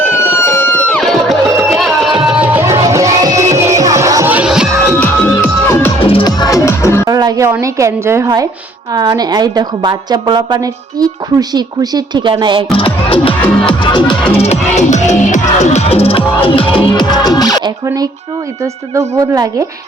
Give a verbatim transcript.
লাগে, অনেক এনজয় হয়। মানে এই দেখো বাচ্চা পোলাপানের কি খুশি, খুশির ঠিকানা এক। এখন একটু ইতস্তত বোধ লাগে,